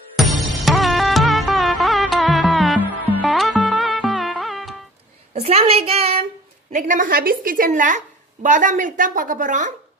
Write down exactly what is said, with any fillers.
அஸ்ஸலாமு அலைக்கும். இன்னைக்கு நம்ம ஹபீஸ் கிச்சன்ல பாதாம் மில்க் தான் பார்க்க போறோம்.